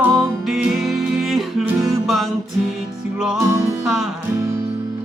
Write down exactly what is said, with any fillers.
คดีหรือบางทีที่ร้องไห้